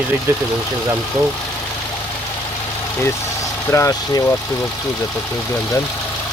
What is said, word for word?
Dychy bym się zamknął. Jest strasznie łatwy w obsłudze pod tym względem.